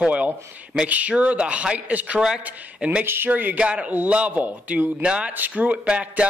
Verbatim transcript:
coil. Make sure the height is correct and make sure you got it level. Do not screw it back down.